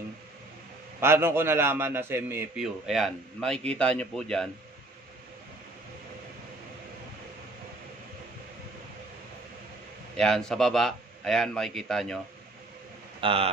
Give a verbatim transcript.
Paano ko nalaman na semi-F U? Ayan, makikita nyo po dyan. Ayan, sa baba. Ayan, makikita nyo. Ah... Uh,